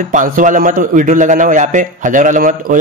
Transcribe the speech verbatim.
पाँच सौ वाला मत विड्रॉ लगाना हो, यहाँ पे हजार वाला मत